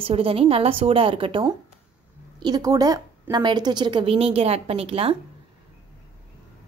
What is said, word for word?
சுடுதண்ணி நல்லா சூடாக இருக்கட்டும். இது கூட நம்ம எடுத்து வச்சுருக்க வினிகர் ஆட் பண்ணிக்கலாம்.